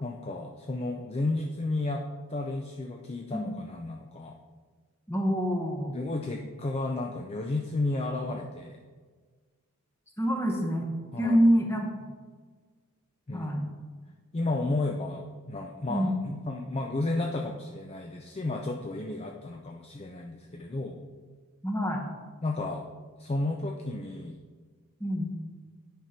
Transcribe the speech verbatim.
なんかその前日にやった練習が効いたのか何なのか、おすごいー、結果がなんか如実に現れて、すごいですね。急はになんか、い。うはん。今思えば、な、い。うまあ、ん。まあ、まあ偶然だったかもしれないですし、まあちょっと意味があったのかもしれないんですけれど、はい。なんかその時にうん。